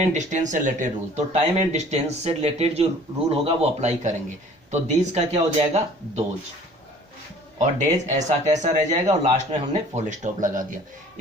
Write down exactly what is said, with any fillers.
And distance से related rule, तो time and distance से रिलेटेड जो रूल होगा वो अप्लाई करेंगे। तो दीज का क्या हो जाएगा, दोज, और डेज ऐसा कैसा रह जाएगा, और लास्ट में हमने फुल स्टॉप लगा दिया।